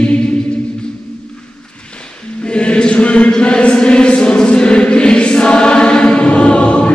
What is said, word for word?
It wird lässt es uns glücklich sein, oh